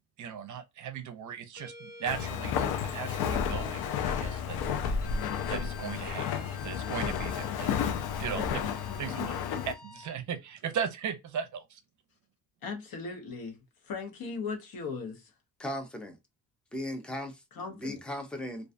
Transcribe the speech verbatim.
you know, not having to worry. It's just naturally, naturally going. That, that it's going to happen. That it's going to be there. You know, if, if that if that helps. Absolutely, Frankie. What's yours? Confident. Being conf- confident. Be confident